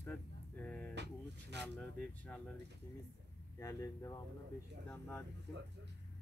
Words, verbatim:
E, ulu çınarları, dev çınarları diktiğimiz yerlerin devamına beş fidan daha diktim.